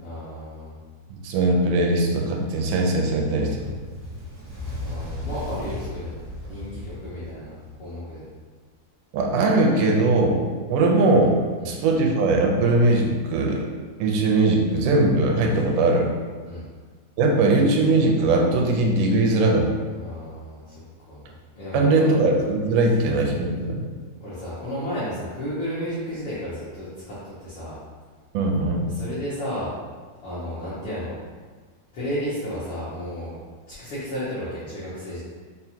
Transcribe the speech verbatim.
あそれのプレイリスト勝手に再生されたりして。あまあ、あるんですけど、人気曲みたいな項目で。まあ、あるけど、俺も Spotify、Apple Music、YouTube Music 全部入ったことある。うん。やっぱ YouTube Music が圧倒的にディグりづらかった。ああ、そっか。え、なんか、関連とかやりづらいっていうのは聞いたけど。俺さ、この前のさ、Google Music 時代からずっと使っとってさ、うんうん。それでさ、あの、なんていうの、プレイリストがさ、もう蓄積されてるわけ、中学生